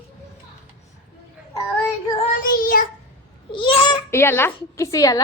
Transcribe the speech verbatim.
ఇయ్యాలా కిస్ ఇయ్యాలా?